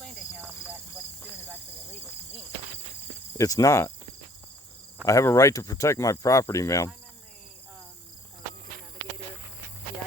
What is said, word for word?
explain to him that what he's doing is actually illegal to me. It's not. I have a right to protect my property, ma'am.